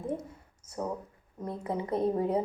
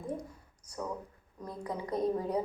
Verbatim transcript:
so మీకు కనుక ఈ వీడియో